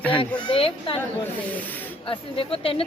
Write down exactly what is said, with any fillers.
ਜੈ ਗੁਰਦੇਵ ਧੰਨ ਗੁਰਦੇਵ। ਅਸੀਂ ਦੇਖੋ ਤਿੰਨ